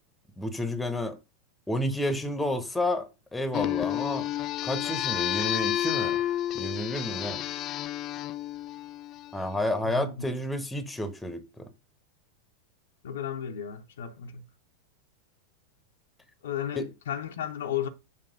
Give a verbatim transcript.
Bu çocuk hani on iki yaşında olsa eyvallah ama kaç yaşında? yirmi iki mi? yirmi bir mi ne? Hani hay- hayat tecrübesi hiç yok çocukta. Yok önemli değil ya. Şey yapmayacak. E, Öyle kendi kendine olacak